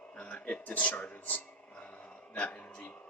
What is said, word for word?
uh, it discharges uh, that energy